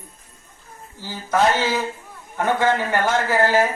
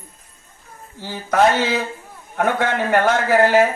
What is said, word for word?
ಈ ತಾಯಿ ಅನುಗ್ರಹ ನಿಮ್ಮೆಲ್ಲರಿಗೂ ಇರಲಿ.